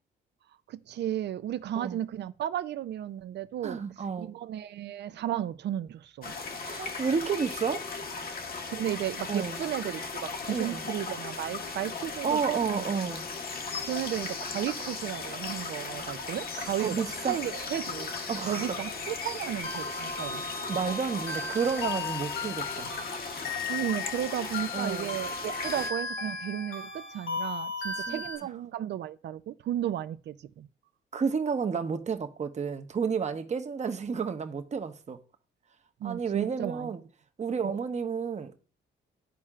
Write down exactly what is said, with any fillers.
그치. 우리 어, 강아지는 그냥 빠박이로 밀었는데도 어. 이번에 사만 오천 원 줬어. 왜 이렇게 비싸? 근데 이제 막 어, 예쁜 애들 있지. 막 응. 비숑 브리드나 말, 어, 말티즈도 어, 조금 어. 그런 애들은 이제 가위컷이라고 하는 거가 있거든? 어, 가위로 막 비싸. 스타일링 해줘. 어, 거기서 한 칠, 팔만 원 줘, 진짜로. 말도 안 되는데 그런 강아지 못 키우겠다. 어, 그러다 보니까 어, 이게 예쁘다고 해서 그냥 데려오는 게 끝이 아니라 진짜 진짜. 책임감도 많이 따르고 돈도 많이 깨지고. 그 생각은 난 못 해봤거든. 돈이 많이 깨진다는 생각은 난 못 해봤어. 어, 아니, 진짜 많이. 왜냐면 우리 어, 어머님은